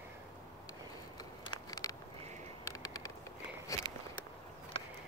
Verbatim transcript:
(no speech)